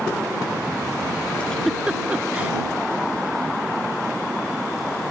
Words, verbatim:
(no speech)